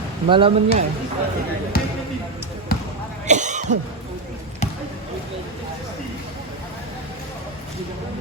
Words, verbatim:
Malaman niya eh.